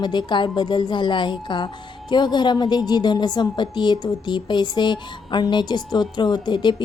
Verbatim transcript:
मध्ये काय बदल झाला आहे का, किंवा घरामध्ये जी धनसंपत्ती येत होती, पैसे आणण्याचे स्तोत्र होते ते